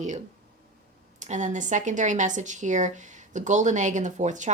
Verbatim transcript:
you. And then the secondary message here, the golden egg in the fourth chakra.